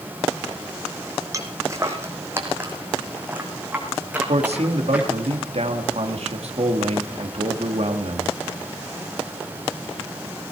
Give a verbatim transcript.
For it seemed about to leap down upon the ship's whole length and to overwhelm them.